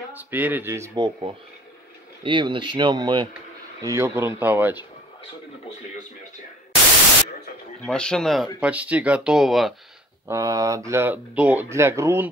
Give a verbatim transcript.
спереди и сбоку. И начнем мы ее грунтовать. Особенно после ее смерти. Машина почти готова а, для, до, для грунта.